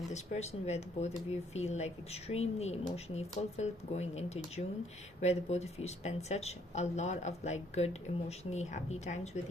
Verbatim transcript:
This person where the both of you feel like extremely emotionally fulfilled going into June, where the both of you spend such a lot of like good emotionally happy times with